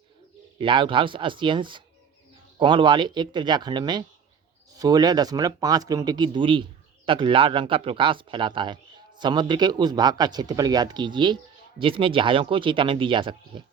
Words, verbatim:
Light house अस्सियंस कोण वाले एक त्रिज्याखंड में सोलह दशमलव पाँच किलोमीटर की दूरी तक लाल रंग का प्रकाश फैलाता है। समुद्र के उस भाग का क्षेत्रफल ज्ञात कीजिए जिसमें जहाज़ों को चेतावनी दी जा सकती है।